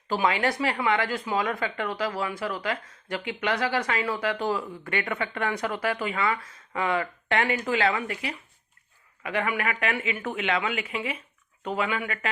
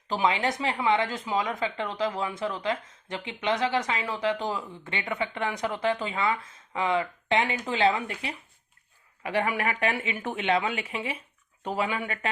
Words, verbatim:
तो माइनस में हमारा जो स्मॉलर फैक्टर होता है वो आंसर होता है, जबकि प्लस अगर साइन होता है तो ग्रेटर फैक्टर आंसर होता है। तो यहाँ टेन इंटू इलेवन, देखिए अगर हम यहाँ टेन इंटू इलेवन लिखेंगे तो वन हंड्रेड टेन